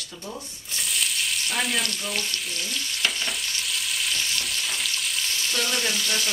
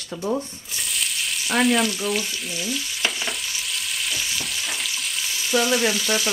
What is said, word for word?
vegetables. Onion goes in. Celery and pepper